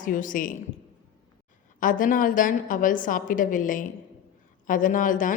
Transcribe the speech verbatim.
you say. அதனால்தான் அவள் சாப்பிடவில்லை. அதனால்தான்